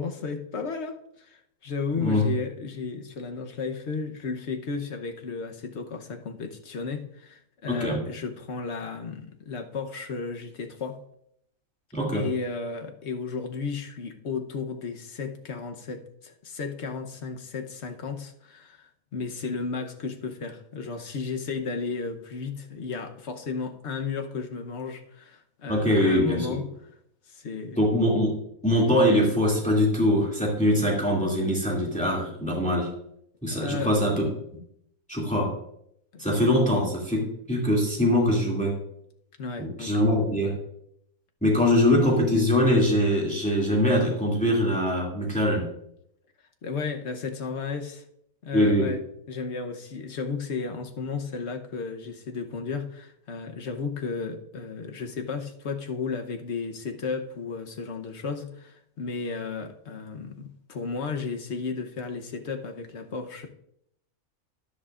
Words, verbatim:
Ça va être pas mal, hein. J'avoue, moi, Mm. j'ai, j'ai, sur la Nordschleife, je le fais que avec le Assetto Corsa Competizione. Ok, Euh, je prends la, la Porsche G T trois. ok. Et, euh, et aujourd'hui, je suis autour des sept quarante-sept, sept quarante-cinq, sept cinquante. Mais c'est le max que je peux faire. Genre, si j'essaye d'aller euh, plus vite, il y a forcément un mur que je me mange Ok, euh, à un oui, bien sûr. moment. C'est... Donc, mon, mon mon temps, il est faux. C'est pas du tout sept minutes cinquante dans une Nissan G T R normale. Donc ça, je crois que c'est un euh, peu, je crois. Ça fait longtemps. Ça fait plus que six mois que je jouais. ouais. J'ai jamais oublié. Mais quand je jouais compétition, j'ai, j'ai, j'aimais être conduire la McLaren. Ouais, la sept cent vingt S. Oui, Euh, oui. ouais, j'aime bien aussi. J'avoue que c'est en ce moment celle-là que j'essaie de conduire. Euh, j'avoue que euh, je sais pas si toi tu roules avec des setups ou euh, ce genre de choses, mais euh, euh, pour moi, j'ai essayé de faire les setups avec la Porsche